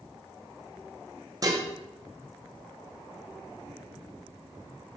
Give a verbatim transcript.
(no speech)